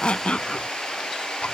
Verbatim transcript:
(no speech)